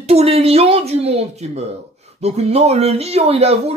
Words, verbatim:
tous les lions du monde qui meurent. Donc non, le lion, il a voulu